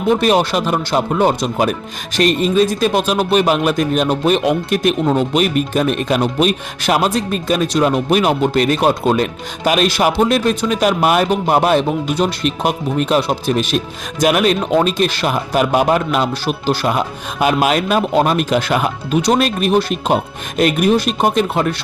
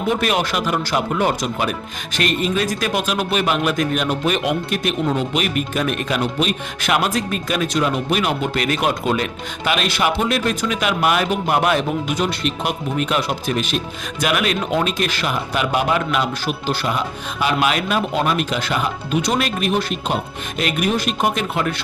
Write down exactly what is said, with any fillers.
নম্বর পেয়ে অসাধারণ সাফল্য অর্জন করেন। সেই ইংরেজিতে পঁচানব্বই, বাংলাতে নিরানব্বই, অঙ্কেতে উননব্বই, বিজ্ঞানে একানব্বই, সামাজিক বিজ্ঞানে চুরানব্বই নম্বর পেয়ে রেকর্ড করলেন। তার এই সাফল্যের পেছনে তার মা এবং বাবা এবং দুজন শিক্ষক ভূমিকা সবচেয়ে বেশি। জানালেন অনিকেশ সাহা, তার বাবার নাম সত্য সাহা আর মায়ের নাম অনামিকা সাহা, দুজনে গৃহ শিক্ষক। এই গৃহ শিক্ষকের ঘরের